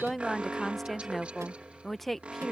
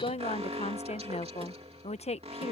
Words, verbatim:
going on to Constantinople and would take Peter